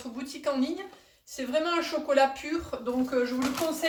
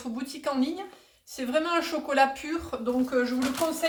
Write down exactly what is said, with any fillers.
boutique en ligne. C'est vraiment un chocolat pur, donc euh, je vous le conseille.